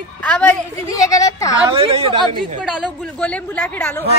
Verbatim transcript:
अब ये गलत था। अब जीत को डालो, गोले में बुला के डालो।